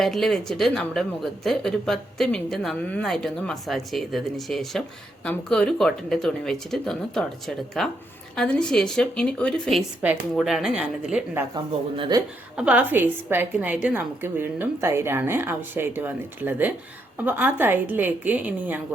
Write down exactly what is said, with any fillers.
വിരൽ വെച്ചിട്ട് നമ്മുടെ മുഖത്ത് ഒരു പത്ത് മിനിറ്റ് നന്നായിട്ടൊന്ന് മസാജ് ചെയ്തതിന് ശേഷം നമുക്ക് ഒരു കോട്ടൻ്റെ തുണി വെച്ചിട്ട് ഇതൊന്ന് തുടച്ചെടുക്കാം. അതിനുശേഷം ഇനി ഒരു ഫേസ് പാക്കും കൂടാണ് ഞാനിതിൽ ഉണ്ടാക്കാൻ പോകുന്നത്. അപ്പോൾ ആ ഫേസ് പാക്കിനായിട്ട് നമുക്ക് വീണ്ടും തൈരാണ് ആവശ്യമായിട്ട് വന്നിട്ടുള്ളത്. അപ്പോൾ ആ തൈരിലേക്ക് ഇനി ഞാൻ